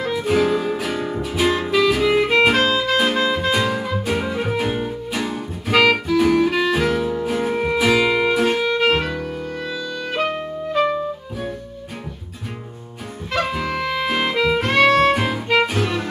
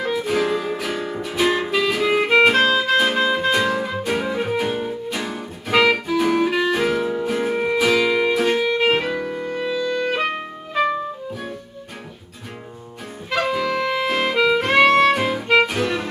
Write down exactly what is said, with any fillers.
(no speech)